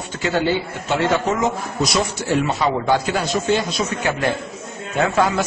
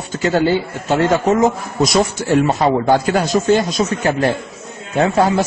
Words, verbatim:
شفت كده ليه الطريق ده كله وشفت المحول. بعد كده هشوف ايه؟ هشوف الكابلات. تمام. فاهم؟